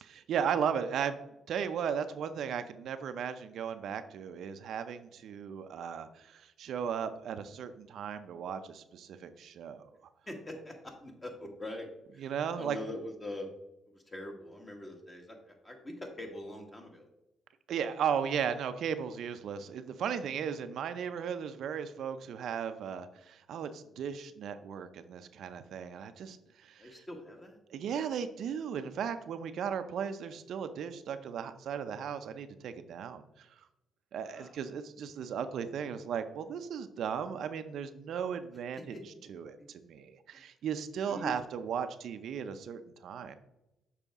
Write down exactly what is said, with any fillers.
Yeah, I love it. I tell you what, that's one thing I could never imagine going back to is having to uh, show up at a certain time to watch a specific show. I know, right? You know, Oh, like no, that was, uh, it was terrible. I remember those days. I I we cut cable a long time ago. yeah, oh yeah, no, cable's useless. It, the funny thing is, in my neighborhood, there's various folks who have, uh, oh, it's Dish Network and this kind of thing, and I just, They still have that? yeah, they do. And in fact, when we got our place, there's still a dish stuck to the ho- side of the house. I need to take it down. Uh, it's Wow. 'cause it's just this ugly thing, it's like, "Well, this is dumb." I mean, there's no advantage to it to me. You still have to watch T V at a certain time.